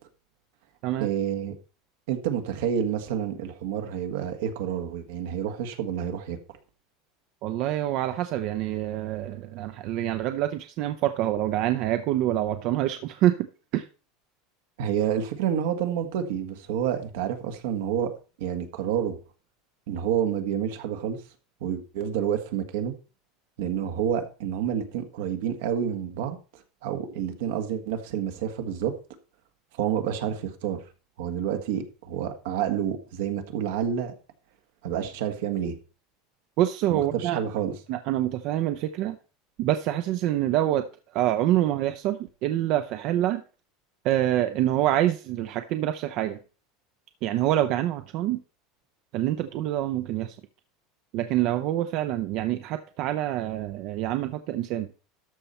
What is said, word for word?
تمام. إيه، انت متخيل مثلا الحمار هيبقى ايه قراره؟ يعني هيروح يشرب ولا هيروح ياكل؟ والله هو على حسب يعني، آه، انا ح- يعني لغايه دلوقتي مش حاسس ان هي مفارقه، هو لو جعان هياكل ولو عطشان هيشرب. هي الفكرة ان هو ده المنطقي، بس هو انت عارف اصلا ان هو يعني قراره ان هو ما بيعملش حاجة خالص ويفضل واقف في مكانه، لان هو ان هما الاتنين قريبين قوي من بعض، او الاتنين قصدي بنفس المسافة بالظبط. فهو ما بقاش عارف يختار. هو دلوقتي هو عقله زي ما تقول علق، ما بقاش عارف يعمل ايه. بص وما هو اختارش حاجة انا خالص. انا أنا متفاهم الفكره، بس حاسس ان دوت آه، عمره ما هيحصل الا في حاله آه، ان هو عايز الحاجتين بنفس الحاجه. يعني هو لو جعان وعطشان، فاللي انت بتقوله ده ممكن يحصل. لكن لو هو فعلا يعني، حتى تعالى يا عم نحط انسان،